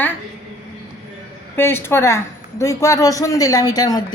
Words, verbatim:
Paste করা দুই কোয়া রসুন দিলাম এটার মধ্যে।